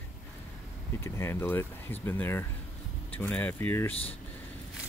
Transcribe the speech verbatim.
he can handle it. He's been there two and a half years.